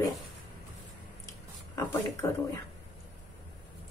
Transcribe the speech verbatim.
आपण करूया.